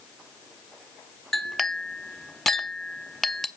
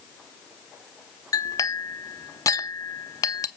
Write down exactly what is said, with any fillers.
(no speech)